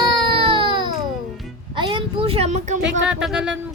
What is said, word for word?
Ayun po siya, magkamukha Teka, po. tagalan mo.